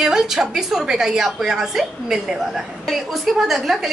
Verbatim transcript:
केवल छब्बीस सौ रुपए का ये आपको यहाँ से मिलने वाला है। उसके बाद अगला